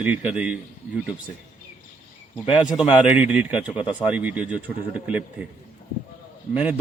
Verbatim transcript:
Delete कर दी YouTube से। Mobile से तो मैं ऑलरेडी डिलीट कर चुका था सारी वीडियो, जो छोटे छोटे क्लिप थे। मैंने